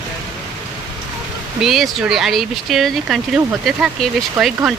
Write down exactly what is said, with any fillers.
বেশ জোরে। আর এই বৃষ্টি যদি কন্টিনিউ হতে থাকে বেশ কয়েক ঘন্টা